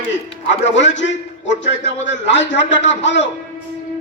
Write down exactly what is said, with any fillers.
আমরা বলেছি ওর চাইতে আমাদের লাল ঝান্ডাটা ভালো।